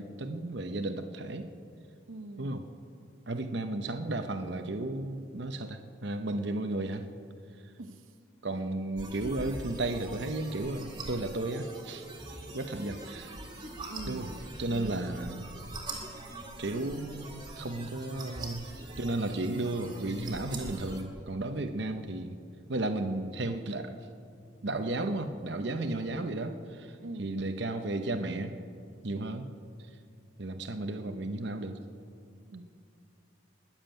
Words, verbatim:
tính về gia đình tập thể, ừ. đúng không? Ở Việt Nam mình sống đa phần là kiểu nói sao ta, à, mình vì mọi người hả? Còn kiểu ở phương Tây là tôi thấy kiểu tôi là tôi á, rất thành vật, đúng không? Cho nên là kiểu không có, cho nên là chuyện đưa viện dưỡng lão thì nó bình thường. Còn đối với Việt Nam thì với lại mình theo đạo, đạo giáo đúng không, đạo giáo hay nho giáo gì đó, ừ. thì đề cao về cha mẹ nhiều hơn, thì làm sao mà đưa vào viện dưỡng lão được.